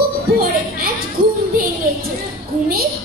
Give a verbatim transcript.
পরে আজ ঘুম ভেঙেছে, ঘুমে